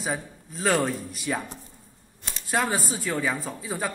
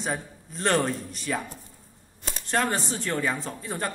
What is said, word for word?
生乐影像，所以他们的视觉有两种，一种叫